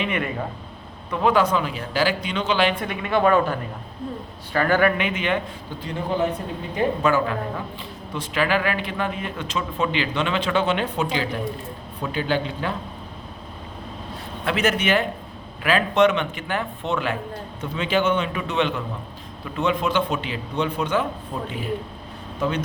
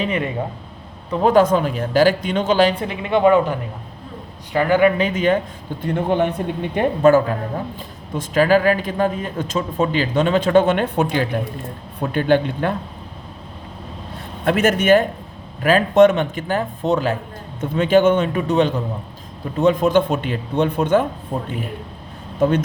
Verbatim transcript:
नहीं रहेगा तो बहुत आसान हो गया। डायरेक्ट तीनों को लाइन से लिखने का, बड़ा उठाने का। स्टैंडर्ड रैंड नहीं दिया है तो तीनों को लाइन से लिखने के, बड़ा उठाने का। तो स्टैंडर्ड रैंड कितना दिए, छोटा फोर्टी एट, दोनों में छोटा कौन है, forty eight lakh, forty eight lakh लिखना। अब इधर दिया है रेंट पर मंथ कितना है, फोर लाख, तो मैं क्या करूँगा, इंटू ट्वेल्व करूँगा। तो ट्वेल्व फोर था फोर्टी एट, ट्वेल्व फोर था फोर्टी एट। तो अभी